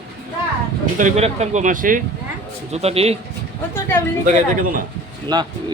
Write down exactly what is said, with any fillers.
জুতাটি করে রাখতাম গো মাসি জুতাটি জুতা দেখে তো না না